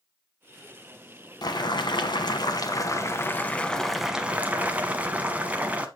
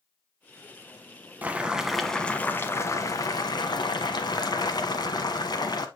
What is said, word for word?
(no speech)